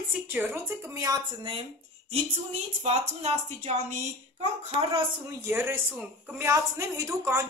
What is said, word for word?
Ջեռոցը կմիացնեմ հինգսունից վաթսուն աստիճանի կամ քառասուն երեսուն կմիացնեմ, հետո կանչ